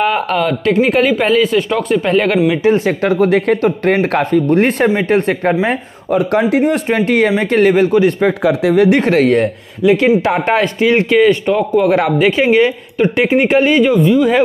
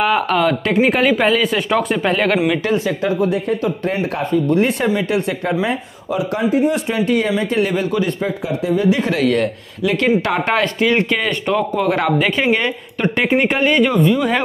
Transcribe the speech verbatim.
Technically पहले इस stock से पहले अगर मेटल सेक्टर को देखें तो ट्रेंड काफी बुलिश है मेटल सेक्टर में और कंटिन्यूस बीस ई एम ए के लेवल को रिस्पेक्ट करते हुए दिख रही है। लेकिन टाटा स्टील के स्टॉक को अगर आप देखेंगे तो टेक्निकली जो व्यू है